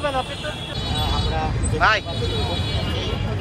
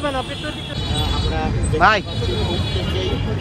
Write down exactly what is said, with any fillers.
ভাই